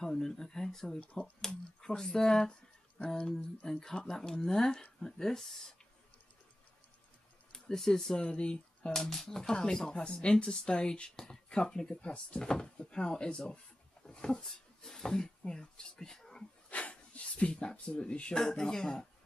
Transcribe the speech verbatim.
opponent. Okay, so we pop across oh, there and and cut that one there like this. This is uh, the um, coupling capacitor, interstage coupling capacitor. The power is off. Yeah, just be just be absolutely sure uh, about yeah. that.